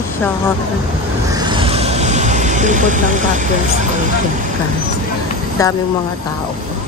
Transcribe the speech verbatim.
Sa likod ng Capital State, guys. Daming mga tao.